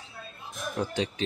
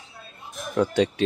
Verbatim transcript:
প্রত্যেকটি